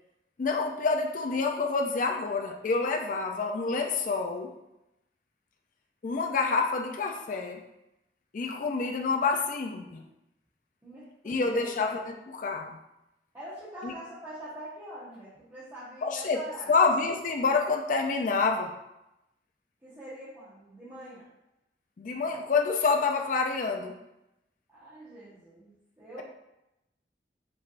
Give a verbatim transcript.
Não, o pior de tudo é o que eu vou dizer agora. Eu levava um lençol, uma garrafa de café e comida numa bacinha. E eu deixava dentro do carro. Ela ficava e... nessa faixa até que hora, né? Tu precisava Oxe, só vinha embora quando terminava. Que seria quando? De manhã? De manhã, quando o sol estava clareando. Ai, Jesus. Eu...